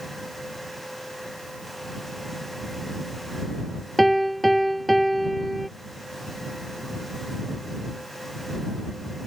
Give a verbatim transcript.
(no speech)